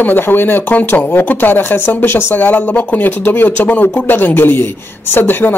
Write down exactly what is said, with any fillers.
madaxweyne konton oo ku taariikhaysan bisha sagaalaad laba kun iyo toddoba iyo toban oo ku dhaqan galiyay saddexdan